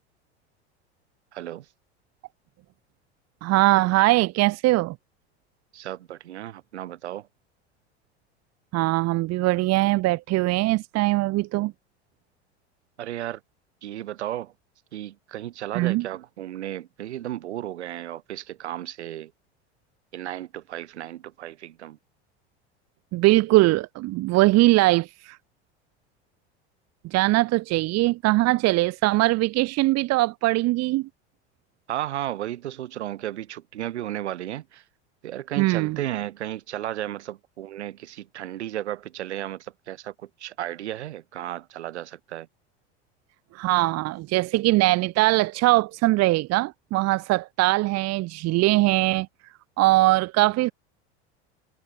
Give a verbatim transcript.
Hello. हाँ, हाय, कैसे हो? सब बढ़िया, अपना बताओ। हाँ, हम भी बढ़िया हैं, बैठे हुए हैं इस टाइम अभी तो। अरे यार, ये बताओ कि कहीं चला जाए हम्म। क्या घूमने, भाई एकदम बोर हो गए हैं ऑफिस के काम से। ये nine to five nine to five एकदम। बिल्कुल। वही लाइफ। जाना तो चाहिए, कहाँ चले? समर वेकेशन भी तो अब पड़ेंगी। हाँ हाँ, वही तो सोच रहा हूँ कि अभी छुट्टियां भी होने वाली हैं। तो यार कहीं हम्म। चलते हैं, कहीं चला जाए, मतलब घूमने किसी ठंडी जगह पे चले, या मतलब कैसा कुछ आइडिया है कहाँ चला जा सकता है। हाँ, जैसे कि नैनीताल अच्छा ऑप्शन रहेगा। वहाँ सत्ताल हैं, झीलें हैं और काफी